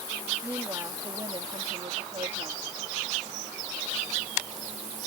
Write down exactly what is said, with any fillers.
Meanwhile, the women continued to play tennis.